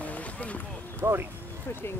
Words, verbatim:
Pushing